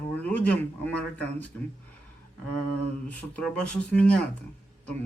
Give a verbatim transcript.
людям американським, що треба щось міняти.